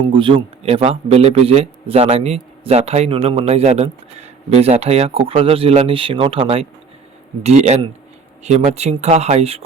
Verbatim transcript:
गुजुं एबा बेले-बेजे जानायनि जाथाय नुनो मोननाय जादों। बे जाथाया क'क्राझार जिल्लानि सिङाव थानाय डि एन हिमाथिंखा हाइ स्कुल